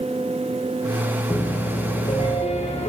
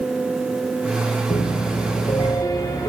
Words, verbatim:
(no speech)